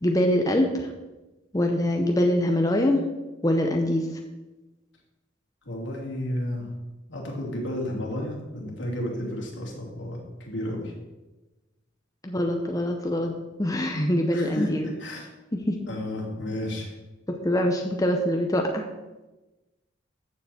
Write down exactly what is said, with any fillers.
جبال الألب ولا جبال الهيمالايا ولا الأنديز؟ والله آه، أعتقد جبال الهيمالايا، لأن فيها جبل إيفرست أصلا فهو كبير أوي. غلط غلط غلط. جبال الأنديز. آه ماشي. شفت بقى، مش انت بس اللي بتوقع.